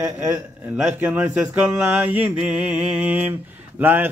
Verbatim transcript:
Like and I says, Kola Yidim, like